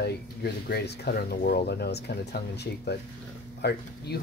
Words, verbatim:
You're the greatest cutter in the world. I know it's kind of tongue-in-cheek, but are you